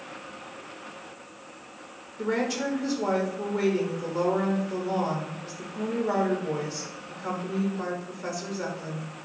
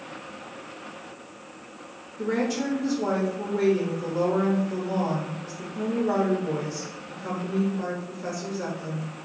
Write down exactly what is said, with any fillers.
The rancher and his wife were waiting at the lower end of the lawn as the Pony Rider Boys, accompanied by Professor Zepplin,